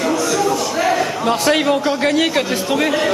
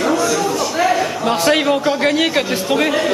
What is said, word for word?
Marseille va encore gagner, qu'à laisse tomber.